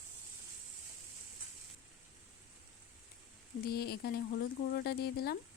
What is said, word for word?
দিয়ে এখানে হলুদ গুঁড়োটা দিয়ে দিলাম।